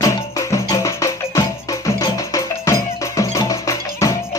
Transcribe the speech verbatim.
(no speech)